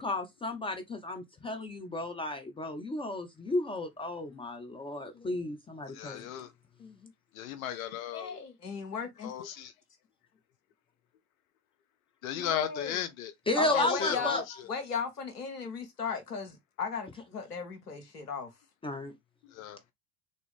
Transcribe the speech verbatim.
call somebody, because I'm telling you, bro, like, bro, you hoes, you hoes, oh my Lord, please, somebody yeah, call yeah. Mm-hmm. Yeah, you might got, uh, ain't working. Oh, shit. Yeah, you gotta have to end it. Ew, oh, wait, y'all, wait, y'all finna end it and restart, because I gotta cut that replay shit off. All right. Yeah.